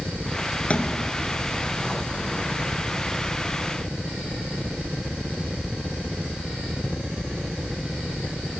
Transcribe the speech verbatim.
(no speech)